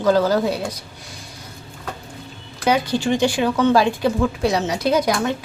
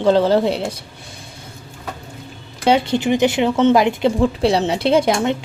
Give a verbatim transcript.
গলা গলা হয়ে গেছে। আর খিচুড়িতে সেরকম বাড়ি থেকে ভোট পেলাম না, ঠিক আছে। আমার